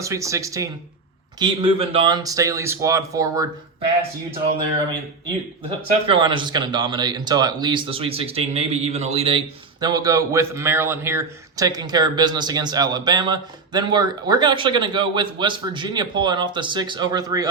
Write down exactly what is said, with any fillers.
Sweet sixteen. Keep moving Dawn Staley's squad forward. Past Utah there. I mean, you, South Carolina's just going to dominate until at least the Sweet sixteen, maybe even Elite Eight. Then we'll go with Maryland here, taking care of business against Alabama. Then we're we're actually going to go with West Virginia pulling off the six over three